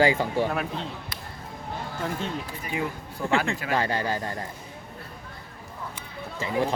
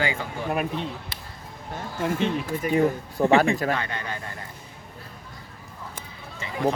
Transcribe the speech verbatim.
ได้สองตัวน้ำมันพี่น้ำมันพี่คิวโซบ้านหนึ่งใช่ไหมได้ได้ได้ได้ได้